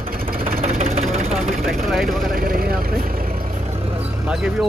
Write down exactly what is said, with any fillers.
थोड़ा सा अभी ट्रैक्टर राइड वगैरह करेंगे यहाँ पे, बाकी भी